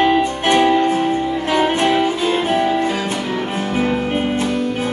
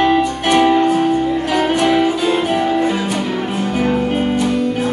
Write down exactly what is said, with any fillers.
(no speech)